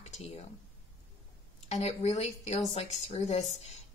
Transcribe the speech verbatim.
to you. And it really feels like through this